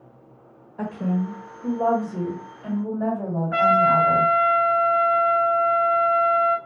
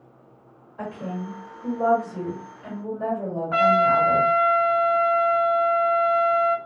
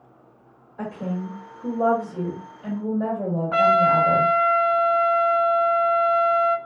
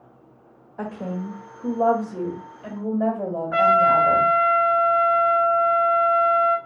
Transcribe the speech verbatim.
A king who loves you and will never love any other.